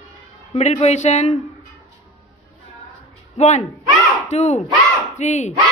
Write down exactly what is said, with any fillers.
Middle position. One, two, three.